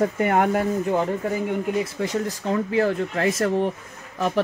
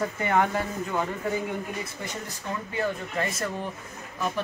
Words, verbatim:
सकते हैं। ऑनलाइन जो ऑर्डर करेंगे उनके लिए एक स्पेशल डिस्काउंट भी है और जो प्राइस है वो आप